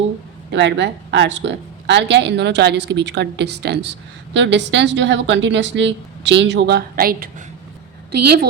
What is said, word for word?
Divide by are square. Are क्या है? इन दोनों चार्जेस के बीच का डिस्टेंस। तो डिस्टेंस जो है वो कंटिन्यूसली चेंज होगा, राइट। तो ये